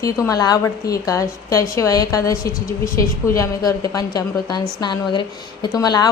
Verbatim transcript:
ती तुम्हाला आवडती आहे का? त्याशिवाय एकादशीची जी विशेष पूजा मी करते, पंचामृतान स्नान वगैरे, हे तुम्हाला